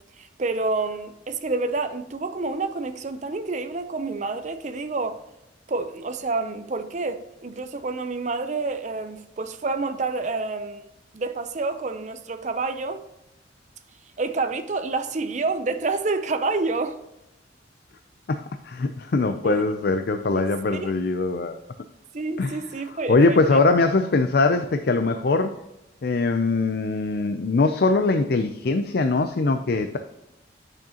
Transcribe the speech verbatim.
Pero es que de verdad tuvo como una conexión tan increíble con mi madre que digo, po- o sea, ¿por qué? Incluso cuando mi madre eh, pues fue a montar eh, de paseo con nuestro caballo, el cabrito la siguió detrás del caballo. No puede ser que hasta la haya Sí, perseguido. ¿Verdad? sí, sí, sí, fue, Oye, fue pues ahora me increíble. haces pensar este, que a lo mejor em, no solo la inteligencia, ¿no? Sino que ta-